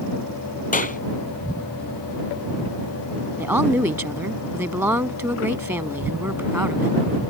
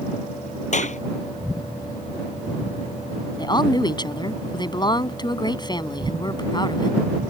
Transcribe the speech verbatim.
They all knew each other, for they belonged to a great family and were proud of it.